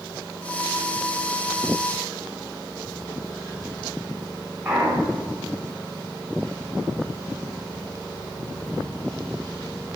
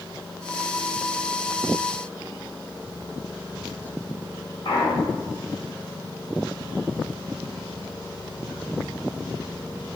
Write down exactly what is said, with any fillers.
(no speech)